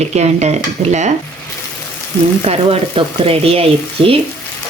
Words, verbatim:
வைக்க வேண்டிய இதில் கருவாடு தொக்கு ரெடி ஆயிடுச்சு.